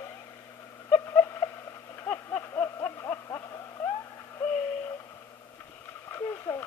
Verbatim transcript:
You're so